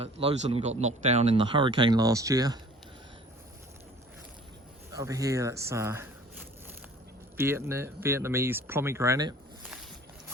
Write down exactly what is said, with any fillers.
Loads of them got knocked down in the hurricane last year. Over here, that's uh, Vietnam, Vietnamese pomegranate.